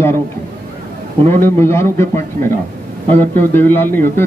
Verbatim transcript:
उन्होंने मुजारों के पक्ष में रहा। अगर तो देवीलाल नहीं होते